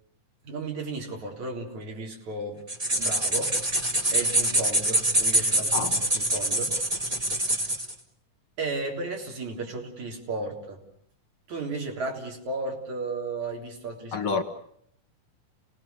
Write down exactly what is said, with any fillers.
Non mi definisco forte, però comunque mi definisco bravo. È il ping pong, mi piace tantissimo il ping pong. E per il resto sì, mi piacciono tutti gli sport. Tu invece pratichi sport? Hai visto altri Allora, sport?